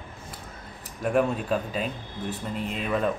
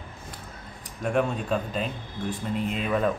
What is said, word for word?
लगा मुझे काफ़ी टाइम, जो इसमें नहीं ये वाला